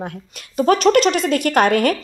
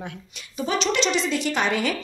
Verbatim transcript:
है। तो बहुत छोटे छोटे से देखिए कार्य हैं